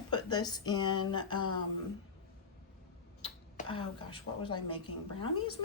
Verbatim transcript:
put this in, um, oh gosh, what was I making? Brownies